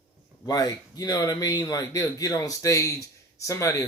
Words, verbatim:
Like, you know what I mean? Like, they'll get on stage, somebody will